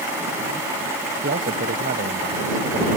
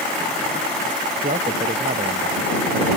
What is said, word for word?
Ti auto per reclare